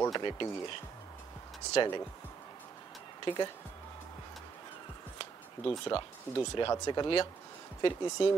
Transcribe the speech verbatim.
Alternative ये है standing, ठीक है। दूसरा दूसरे हाथ से कर लिया, फिर इसी